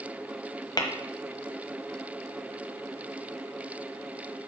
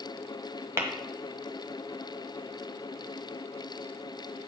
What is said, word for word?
(no speech)